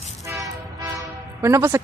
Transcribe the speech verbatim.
Bueno, pues aquí